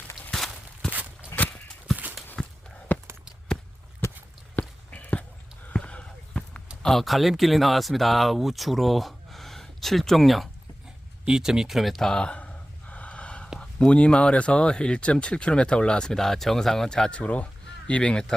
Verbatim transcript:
아, 갈림길이 나왔습니다. 우측으로 칠종령 이 점 이 킬로미터, 문이마을에서 일 점 칠 킬로미터 올라왔습니다. 정상은 좌측으로 이백 미터.